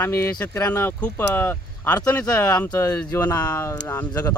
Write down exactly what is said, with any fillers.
आम्ही शेतकऱ्यांना खूप अडचणीचं आमचं जीवन आम्ही जगत